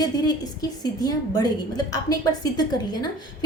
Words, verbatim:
धीरे धीरे इसकी सिद्धियाँ बढ़ेगी। मतलब आपने एक बार सिद्ध कर लिया ना,